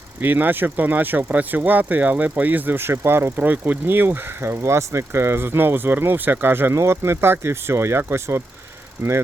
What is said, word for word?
І начебто почав працювати, але поїздивши пару-тройку днів, власник знову звернувся, каже, ну от не так і все, якось от не